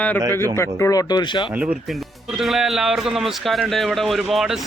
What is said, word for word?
റുപ്യക്ക് petrol autorickshaw. സുഹൃത്തുക്കളെ എല്ലാവർക്കും നമസ്കാരമുണ്ട്. ഇവിടെ ഒരുപാട്